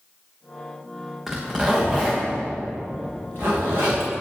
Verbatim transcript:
(no speech)